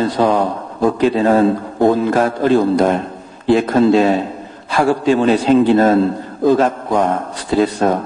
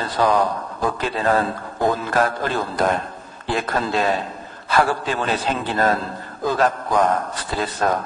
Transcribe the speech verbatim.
면서 얻게 되는 온갖 어려움들, 예컨대 학업 때문에 생기는 억압과 스트레스,